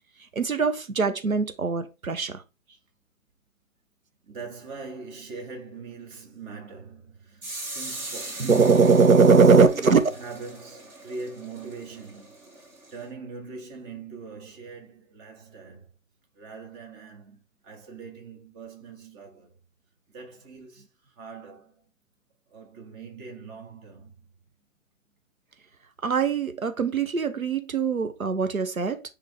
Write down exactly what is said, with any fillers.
instead of judgment or pressure. That's why shared meals matter. Simple, simple habits create motivation, turning nutrition into a shared lifestyle rather than an isolating personal struggle that feels harder or to maintain long term. I uh, completely agree to uh, what you said.